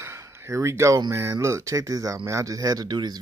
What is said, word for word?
Here we go, man. Look, check this out, man. I just had to do this